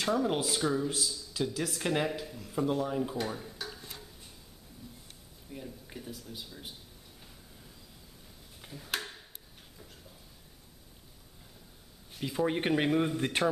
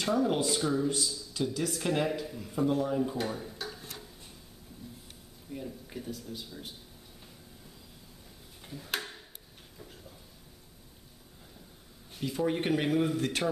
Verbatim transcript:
terminal screws to disconnect from the line cord. We gotta get this loose first. Okay. Before you can remove the terminal